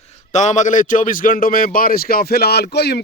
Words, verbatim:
ताम अगले चौबीस घंटों में बारिश का फिलहाल कोई